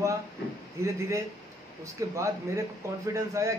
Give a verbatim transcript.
हुआ धीरे धीरे। उसके बाद मेरे को कॉन्फिडेंस आया